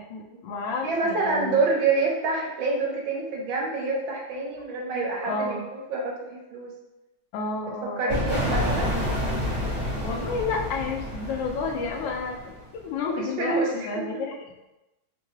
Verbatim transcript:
ما هي اعرفش مثلا يعني. درج يفتح، تلاقي درج تاني في الجنب يفتح تاني من غير ما يبقى حد اه بيشوف ويحط فيه فلوس. اه بتفكري اه. في ايه مثلا؟ والله لا، مش الدرجات دي يعني، ما- ممكن مفيش تبقى فلوس. يعني